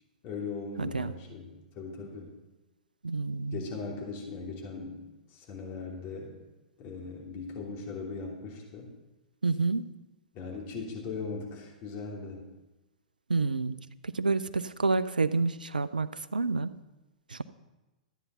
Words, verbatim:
Öyle olmuyor Hadi ya. her şey. Tabii tabii. Hmm. Geçen arkadaşım ya geçen senelerde e, bir kavun şarabı yapmıştı. Hı hı. Yani içi içi doyamadık. Güzeldi. Hmm. Peki böyle spesifik olarak sevdiğin bir şarap markası var mı? Şu an.